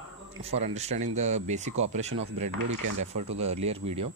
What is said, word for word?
For understanding the basic operation of breadboard, you can refer to the earlier video.